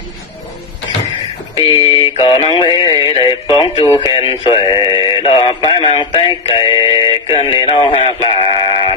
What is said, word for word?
ปีก่อน้องเว้ได้ป้องจูแขนสวยรอป้ายมังไต้ไก่เกินเลยน้องหักหลา